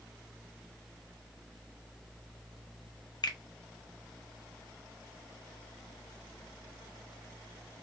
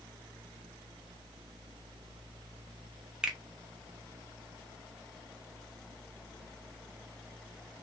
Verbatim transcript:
(no speech)